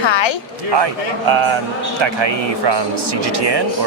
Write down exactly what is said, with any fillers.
Hi. Hi, um, Dakai from C G T N or